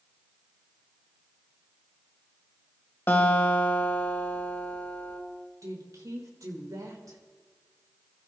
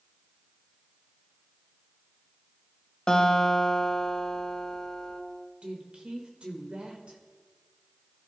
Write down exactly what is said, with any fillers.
Did Keith do that?